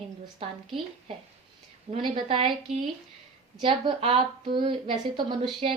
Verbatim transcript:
हिंदुस्तान की है। उन्होंने बताया कि जब आप, वैसे तो मनुष्य